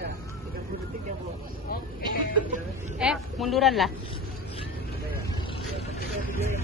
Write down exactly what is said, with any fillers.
tiga puluh detik ya, Bu. Oke. Eh, munduran lah.